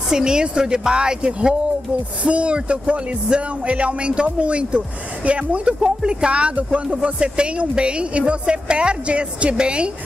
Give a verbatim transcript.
Sinistro de bike, roubo, furto, colisão, ele aumentou muito. E é muito complicado quando você tem um bem e você perde este bem